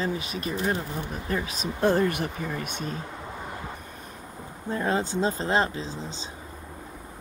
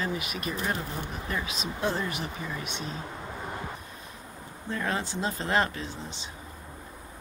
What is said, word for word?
managed to get rid of them, but there's some others up here I see. There, that's enough of that business.